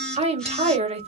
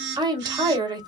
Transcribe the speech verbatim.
I am tired, I